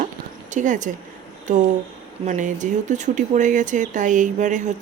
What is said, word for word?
ঠিক আছে। তো মানে যেহেতু ছুটি পড়ে গেছে তাই এইবারে হচ্ছে